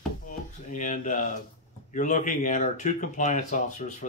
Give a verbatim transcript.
folks, and uh, you're looking at our two compliance officers for